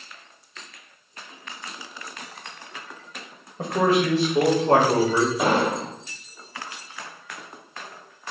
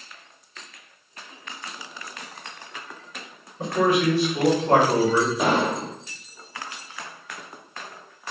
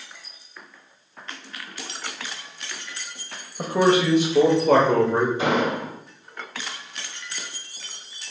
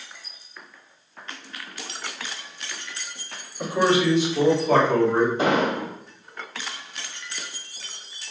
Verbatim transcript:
Of course, he is full of pluck over it.